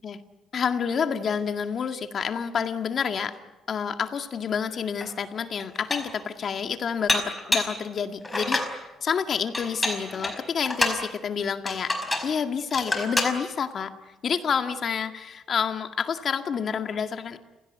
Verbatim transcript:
Oke, alhamdulillah berjalan dengan mulus sih, Kak. Emang paling bener ya, eee, aku setuju banget sih dengan statement yang apa yang kita percayai itu yang bakal ter bakal terjadi. Jadi sama kayak intuisi gitu loh, ketika intuisi kita bilang kayak, "Iya bisa," gitu ya, beneran bisa, Kak. Jadi kalau misalnya, mmm, aku sekarang tuh beneran berdasarkan